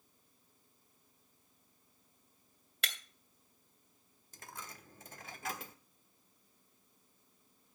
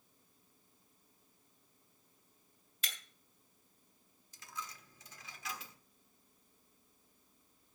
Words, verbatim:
(no speech)